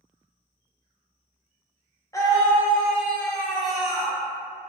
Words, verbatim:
(no speech)